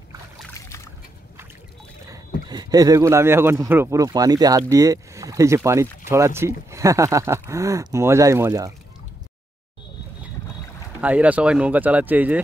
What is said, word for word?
এই দেখুন আমি এখন পুরো পুরো পানিতে হাত দিয়ে এই যে পানি ছড়াচ্ছি, মজাই মজা। আর এরা সবাই নৌকা চালাচ্ছে এই যে।